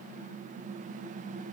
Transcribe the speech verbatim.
(no speech)